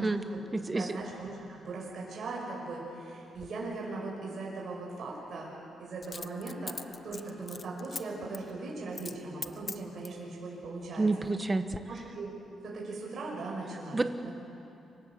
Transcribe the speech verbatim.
Мгм. И ц и Когда, з знаешь, нужно как бы раскачать такой. И я, наверное, вот из-за этого вот факта, из-за этого момента тоже так думаю: "Так, лучше я подожду вечера вечером", а потом вечером, конечно, ничего не Не получается. получается. Может, и всё-таки с утра, да, начинать? Вот Вот